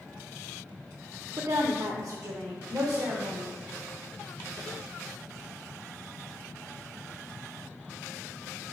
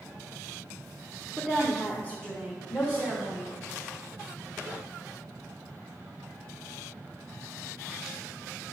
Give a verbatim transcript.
Put down the hat, Mister Germain. No ceremony.